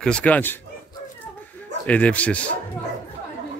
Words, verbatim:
Kıskanç. Edepsiz.